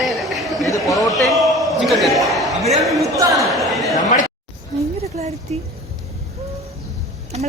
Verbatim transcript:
ഇത് പൊറോട്ടയും ചിക്കൻ കറി. ഭയങ്കര ക്ലാരിറ്റി.